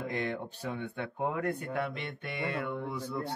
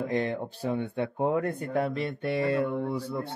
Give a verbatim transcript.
eh, opción de tacones y también tengo opción